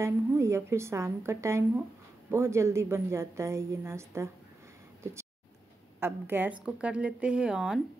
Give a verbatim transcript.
Time हो या फिर शाम का टाइम हो, बहुत जल्दी बन जाता है ये नाश्ता। तो अब गैस को कर लेते हैं ऑन।